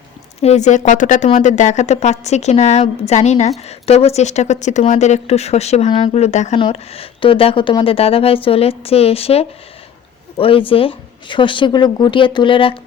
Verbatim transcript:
এই যে কতটা তোমাদের দেখাতে পাচ্ছি কিনা জানি না, তবু চেষ্টা করছি তোমাদের একটু সর্ষে ভাঙাগুলো দেখানোর। তো দেখো তোমাদের দাদাভাই চলে এসছে, এসে ওই যে সর্ষেগুলো গুটিয়ে তুলে রাখ